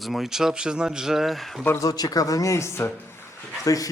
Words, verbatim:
Moi, trzeba przyznać, że bardzo ciekawe miejsce. W tej chwili